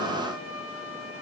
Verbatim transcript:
(no speech)